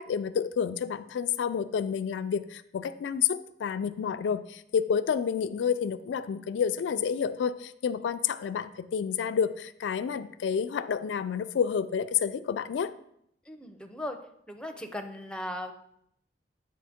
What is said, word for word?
để mà tự thưởng cho bản thân sau một tuần mình làm việc một cách năng suất và mệt mỏi rồi. Thì cuối tuần mình nghỉ ngơi thì nó cũng là một cái điều rất là dễ hiểu thôi, nhưng mà quan trọng là bạn phải tìm ra được cái mà cái hoạt động nào mà nó phù hợp với lại cái sở thích của bạn nhá. Ừm, đúng rồi. Đúng là chỉ cần là